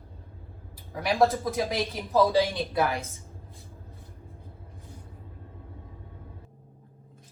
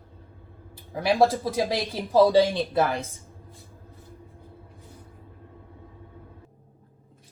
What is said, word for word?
Remember to put your baking powder in it, guys.